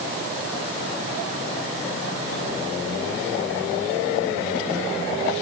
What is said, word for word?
(no speech)